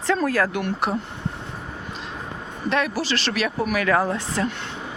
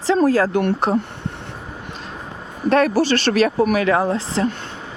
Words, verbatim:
Це моя думка. Дай Боже, щоб я помилялася.